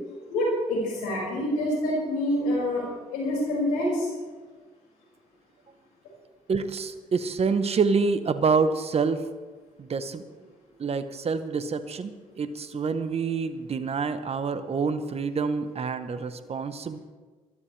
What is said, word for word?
What exactly does that mean uh, in this context? It's essentially about self decep- like self deception. It's when we deny our own freedom and responsibility